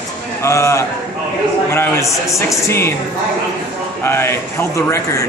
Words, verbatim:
Uh, when I was sixteen, I held the record